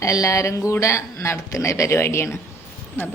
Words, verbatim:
എല്ലാവരും കൂടെ നടത്തുന്ന പരിപാടിയാണ്.